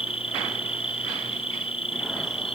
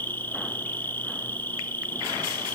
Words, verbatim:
(no speech)